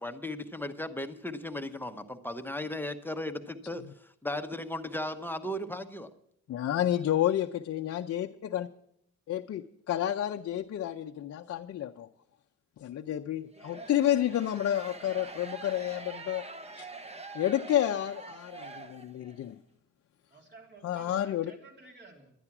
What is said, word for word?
വണ്ടി ഇടിച്ച് മരിച്ചാൽ ബെൻസ് ഇടിച്ച് മരിക്കണമെന്ന്. അപ്പം പതിനായിരം ഏക്കർ എടുത്തിട്ട് ദാരിദ്ര്യം കൊണ്ട് ചാകുന്നു, അതും ഒരു ഭാഗ്യമാണ്. ഞാൻ ഈ ജോലിയൊക്കെ ചെയ്യും. ഞാൻ ജെ പി ജെ പി കലാകാരൻ ജെ പി താഴെ ഇരിക്കുന്നു, ഞാൻ കണ്ടില്ല കേട്ടോ. നല്ല ജെ പി ഒത്തിരി പേരിരിക്കുന്നു, നമ്മുടെ ആൾക്കാരെ പ്രമുഖരെ എടുക്കുക ഇരിക്കുന്നു. ആരും എടുക്ക